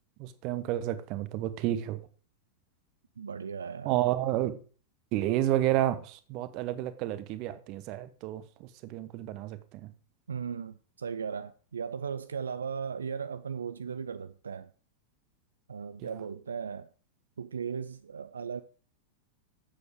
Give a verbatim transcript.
उस पे हम कर सकते हैं, मतलब वो ठीक है वो। बढ़िया है यार। और ग्लेज वगैरह बहुत अलग अलग कलर की भी आती हैं शायद, तो उससे भी हम कुछ बना सकते हैं। हम्म सही कह रहा है। या तो फिर उसके अलावा यार अपन वो चीज़ें भी कर सकते हैं। अ, क्या क्या? बोलते हैं, टू ग्लेज अलग